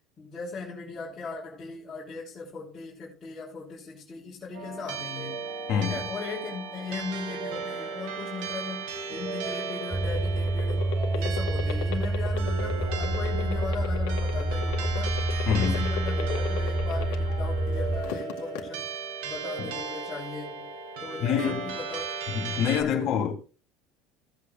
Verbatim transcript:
जैसे एनवीडिया के R T R T x forty fifty या फोर्टी सिक्सटी इस तरीके से आते हैं ये। ठीक है, और एक ए एम डी के भी होते हैं, और कुछ मतलब इंटीग्रेटेड डेडिकेटेड ये सब होते हैं। इनमें भी यार मतलब हर कोई वीडियो वाला अलग अलग बताता है यूट्यूब पर। जैसे कि मतलब एक बार भी डाउट क्लियर करके इन्फॉर्मेशन बता दे मुझे चाहिए, तो ये नहीं सब भी बताओ। नहीं ये देखो